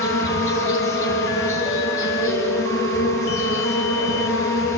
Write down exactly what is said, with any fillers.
(no speech)